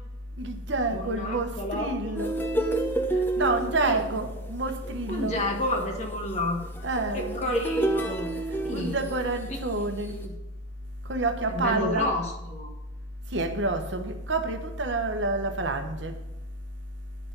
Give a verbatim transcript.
Il geco, il mostrillo. No, geco, un mostrillo. Un geco, vabbè, siamo là. Eh. È carino. Un geco arancione. Con gli occhi a palla. È grosso. Sì, è grosso, copre tutta la, la, la falange.